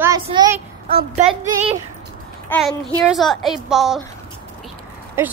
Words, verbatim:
Guys, today I'm Bendy, and here's a eight ball.